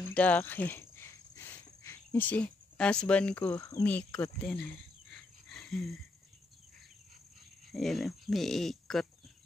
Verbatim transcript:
Daki. You see, husband ko, umikot. Yan. Ayan, may ikot.